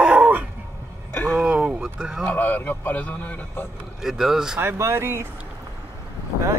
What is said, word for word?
Oh, what the hell? It does. Hi, buddy.